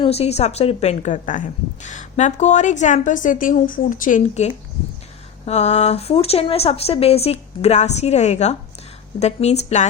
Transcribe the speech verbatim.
उसी हिसाब से डिपेंड करता है। मैं आपको और एग्जांपल्स देती हूँ फूड चेन के। फूड चेन में सबसे बेसिक ग्रास ही रहेगा, दैट मीन्स प्लांट